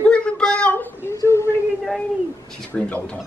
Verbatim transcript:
Bring me down. You're so freaking tiny. She screams all the time.